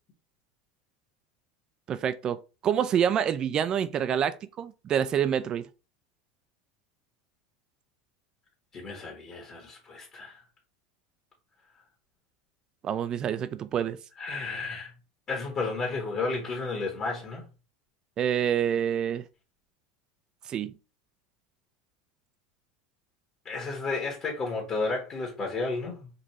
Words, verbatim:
Perfecto. ¿Cómo se llama el villano intergaláctico de la serie Metroid? Sí me sabía esa respuesta. Vamos, Misa, yo sé que tú puedes. Es un personaje jugable incluso en el Smash, ¿no? Eh... Sí. Es este, este como pterodáctilo espacial, ¿no?